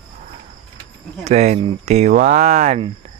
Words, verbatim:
twenty-one